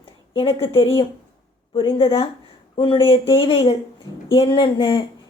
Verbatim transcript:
எனக்கு தெரியும். புரிந்ததா? உன்னுடைய தேவைகள் என்னென்ன,